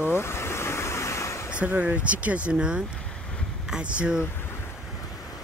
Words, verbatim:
서로를 지켜주는 아주